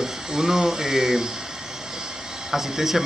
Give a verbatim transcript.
Uno, eh, asistencia